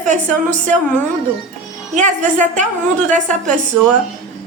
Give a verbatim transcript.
perfeição no seu mundo. E às vezes até o mundo dessa pessoa